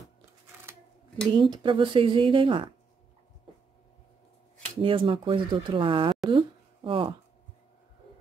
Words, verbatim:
link para vocês irem lá. Mesma coisa do outro lado, ó.